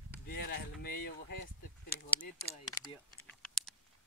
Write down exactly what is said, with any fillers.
Vieras el medio este frijolito, ay Dios.